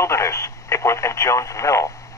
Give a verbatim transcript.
Wilderness, Ipworth and Jones Mill.